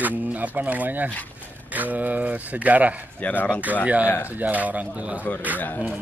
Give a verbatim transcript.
apa namanya eh, sejarah sejarah orang tua ya, ya. sejarah orang tua. Luhur, ya. hmm.